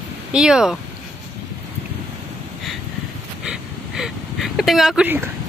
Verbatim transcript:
Iya. Ketengok aku nih.